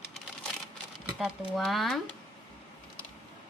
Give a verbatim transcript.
Kita tuang.